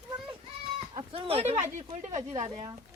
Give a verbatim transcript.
कोणती भाजी कोणती भाजी दाद्या